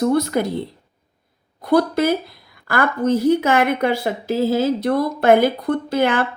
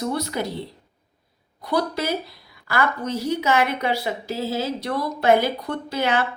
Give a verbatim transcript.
महसूस करिए। खुद पे आप वही कार्य कर सकते हैं जो पहले खुद पे आप